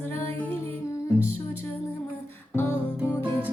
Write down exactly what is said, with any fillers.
Azrail'im şu canımı al bu gece.